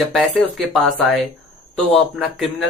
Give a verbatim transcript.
जब पैसे उसके पास आए तो वो अपना क्रिमिनल